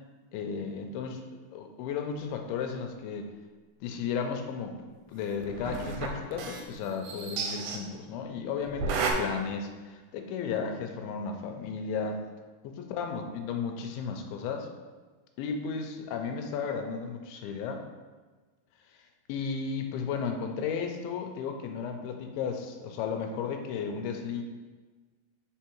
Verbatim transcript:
Eh, entonces, hubieron muchos factores en los que decidiéramos como de, de cada quien estar en su casa, pues a poder vivir juntos, ¿no? Y obviamente planes, de qué viajes, formar una familia. Nosotros estábamos viendo muchísimas cosas y pues a mí me estaba agradando mucho esa idea. Y pues bueno, encontré esto, digo que no eran pláticas, o sea, a lo mejor de que un desliz